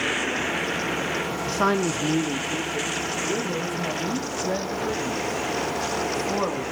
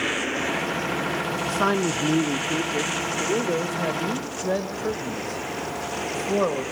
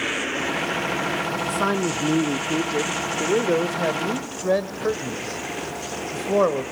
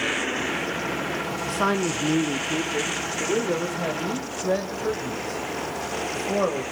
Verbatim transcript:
The sign was newly painted. The windows had neat red curtains. The floor was